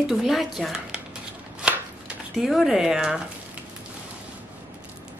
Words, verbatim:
Τουβλάκια. Τι ωραία.